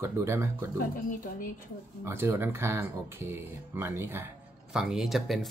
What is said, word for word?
กดดูได้ไหมกดดูจะมีตัวเลขชดอ๋อจะดูด้านข้างโอเคประมาณนี้อ่ะฝั่งนี้จะเป็น